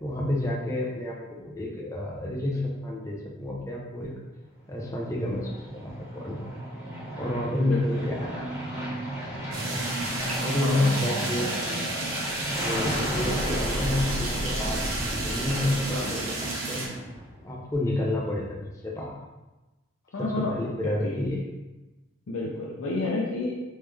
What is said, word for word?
वहाँ पे जाके अपने आप को एक अ, रिलैक्स स्थान दे सकूँ, अपने आप को एक अ, शांति का महसूस करा सकूँ अंदर और वहाँ पे नींद मुझे आराम मिले। और वहाँ जाके जो नींद के अंदर उसके बाद नींद में जब आपको आपको निकलना पड़ेगा घर से बाहर, हाँ, सबसे हाँ। पहली प्रायोरिटी यही है। बिल्कुल, वही है ना कि